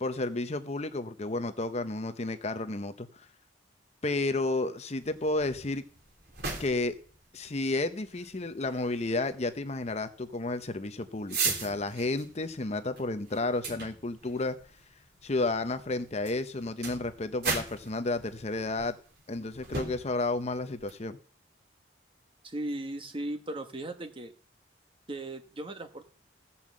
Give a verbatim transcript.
por servicio público, porque bueno, tocan, uno tiene carro ni moto. Pero sí te puedo decir que si es difícil la movilidad, ya te imaginarás tú cómo es el servicio público. O sea, la gente se mata por entrar, o sea, no hay cultura ciudadana frente a eso, no tienen respeto por las personas de la tercera edad. Entonces creo que eso agrava aún más la situación. Sí, sí, pero fíjate que, que yo me transporto